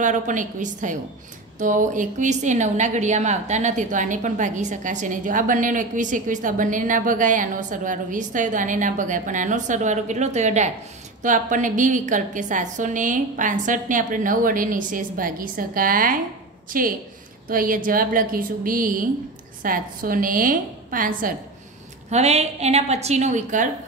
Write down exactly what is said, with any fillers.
સરવાળો પણ એકવીસ થયો, તો એકવીસ એ નવના ઘડિયામાં આવતા નથી, તો આને પણ ભાગી શકાશે નહીં. જો આ બંનેનો એકવીસ એકવીસ તો આ બંને ના ભગાય, આનો સરવાળો વીસ થયો તો આને ના ભગાય, પણ આનો સરવાળો કેટલો થયો અઢાર. તો આપણને બી વિકલ્પ કે સાતસો ને પાસઠને આપણે નવ વડે નિશેષ ભાગી શકાય છે. તો અહીંયા જવાબ લખીશું બી સાતસો ને પાસઠ. હવે એના પછીનો વિકલ્પ